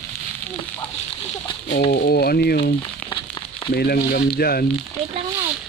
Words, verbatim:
Oo, ano yung may langgam dyan. Wait lang nga.